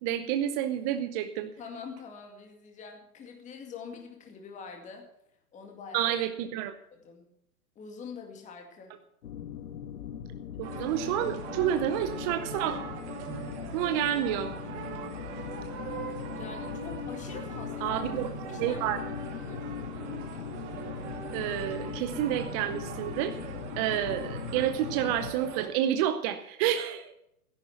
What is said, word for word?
Denk gelirsen izle diyecektim. Tamam tamam izleyeceğim. Klipleri zombili bir klibi vardı. Onu A, bayağı evet biliyorum. seviyordum. Uzun da bir şarkı. Çok güzel ama şu an çok enteresan hiçbir şarkısı aklıma gelmiyor. Yani çok aşırı fazla. Abi bir şey var. Ee, kesin denk gelmişsindir. Ee, yine Türkçe versiyonu söyleyeyim. Enivici Okken.